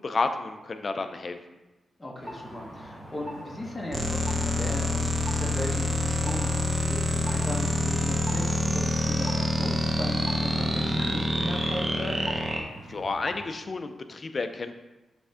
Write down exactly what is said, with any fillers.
Beratungen können da dann helfen. Okay, super. Und wie siehst du denn jetzt aus dem Modell dieser Chance, so gemeinsam Ja, einige Schulen und Betriebe erkennen